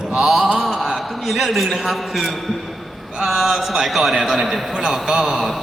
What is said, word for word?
อ๋อก็มีเรื่องหนึ่งนะครับคือสมัยก่อนเนี่ยตอนเด็กๆพวกเราก็